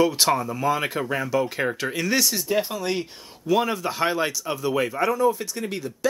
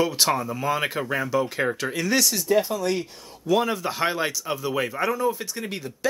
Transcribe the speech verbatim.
Photon, the Monica Rambeau character. And this is definitely one of the highlights of the wave. I don't know if it's going to be the